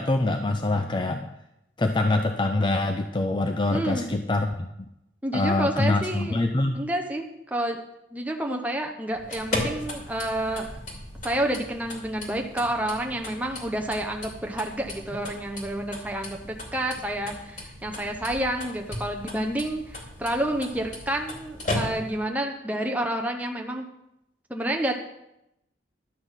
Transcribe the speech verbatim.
tuh nggak masalah kayak tetangga-tetangga gitu, warga-warga hmm. sekitar jujur uh, kalau saya kenal sih sama itu. enggak sih. Kalau jujur kalau menurut saya enggak. Yang penting uh, saya udah dikenang dengan baik ke orang-orang yang memang udah saya anggap berharga gitu, orang yang benar-benar saya anggap dekat, saya yang saya sayang gitu. Kalau dibanding terlalu memikirkan uh, gimana dari orang-orang yang memang sebenarnya nggak